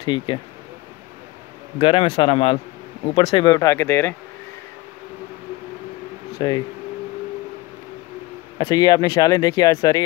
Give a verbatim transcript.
ठीक है, गर्म है सारा माल, ऊपर से भी उठा के दे रहे हैं। सही। अच्छा, ये आपने शालें देखी आज सारी?